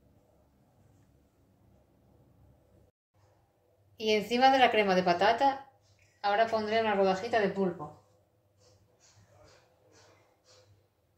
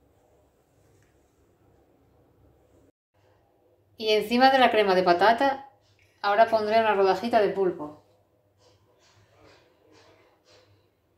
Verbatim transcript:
Y encima de la crema de patata, ahora pondré una rodajita de pulpo.